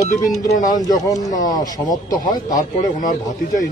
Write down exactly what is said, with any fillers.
দেবেন্দ্রনাথ যখন সমাপ্ত হয় তারপরে ওনার ভাতিজা